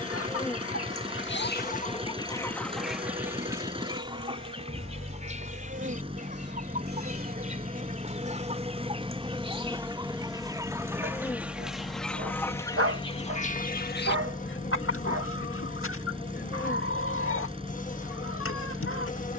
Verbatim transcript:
(no speech)